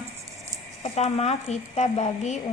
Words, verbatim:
pertama kita bagi